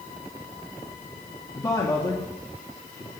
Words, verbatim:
Goodbye, Mother.